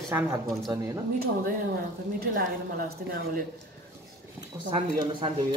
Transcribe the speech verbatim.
सानो खालको हुन्छ नि हैन मिठो हुँदैन उहाँको मिठो लागेन मलाई अस्ति नै आमाले शान्ति गर्न शान्ति